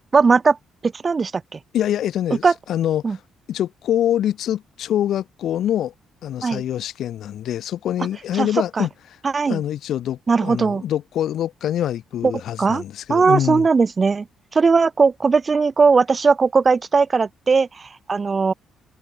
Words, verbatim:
はまた別なんでしたっけ？いやいや、えっとね、受かっ、あの、うん。一応公立小学校の、あのはい。採用試験なんで、そこあ、にじゃあ、入れば、うん、そっか。はい。あの一応ど、なるあの、ほど。どこ、どっかには行くはずなそっか。んですけど、うああー、そうん。なんですね。それは、こう、個別に、こう、私はここが行きたいからって、あの、